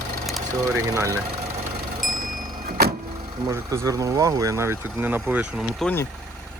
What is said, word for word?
Все оригінальне. Може, хто звернув увагу, я навіть тут не на повишеному тоні